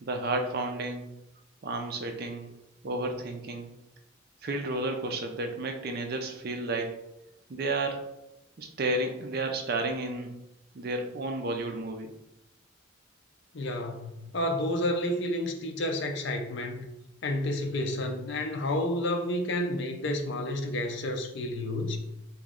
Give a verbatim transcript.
The heart pounding, palm sweating, overthinking, filled roller coaster that make teenagers feel like they are staring they are starring in their own Bollywood movie. Yeah, uh, those early feelings teach us excitement, anticipation, and how love we can make the smallest gestures feel huge.